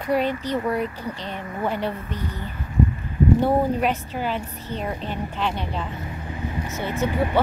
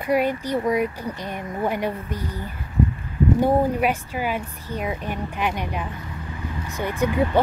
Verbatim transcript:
Currently working in one of the known restaurants here in Canada. So it's a group of